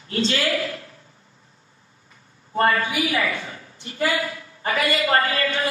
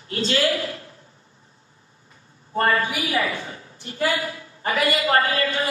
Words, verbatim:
Is a quadrilateral, ठीक है। अगर ये क्वाड्रिलैटरल